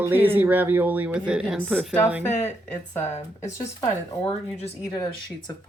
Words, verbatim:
lazy ravioli with it and put a filling. Stuff it. It's uh, it's just fun. Or you just eat it as sheets of